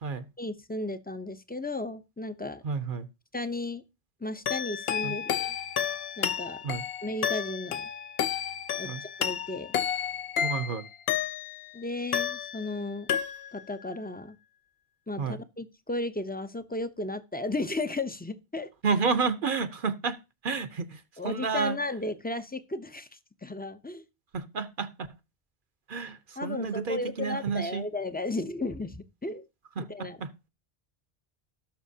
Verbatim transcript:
はい。に住んでたんですけど、なんか、はいはい。下に真下に住んはい。でる、なんか、はい。アメリカ人のおっはい。ちゃんがいて、はいはい。で、その方から、まあ、はい。たまに聞こえるけど、あそこ良くなったよみたいな感じで。そおじさんんな なんでクラシックとか聞くから、多そんな具分そこ体的な良くなったよみ話。たいな感じでみたいな。